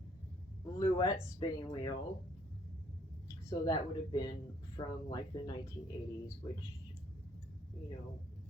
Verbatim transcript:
Louette spinning wheel. So that would have been from like the nineteen eighties, which, you know,